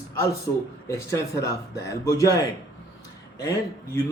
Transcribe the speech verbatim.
also extensor of the elbow joint. And you know